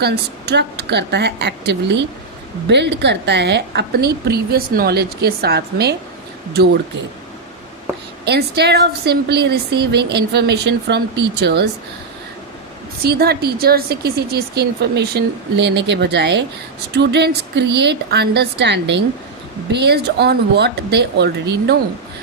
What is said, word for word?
Construct करता है actively, build करता है अपनी प्रीवियस नॉलेज के साथ में जोड़ के। Instead of simply receiving information from teachers, सीधा टीचर से किसी चीज की इंफॉर्मेशन लेने के बजाय students create understanding based on what they already know.